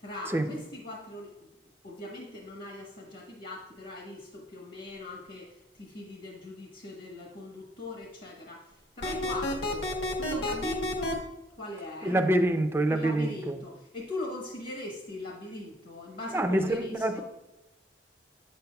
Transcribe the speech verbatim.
Tra sì. questi quattro, ovviamente non hai assaggiato i piatti, però hai visto più o meno, anche ti fidi del giudizio del conduttore, eccetera. Tra i quattro, quello che ha vinto, qual è? Il labirinto, il, il labirinto. labirinto. E tu lo consiglieresti il labirinto? In base ah, a mi è sembrato...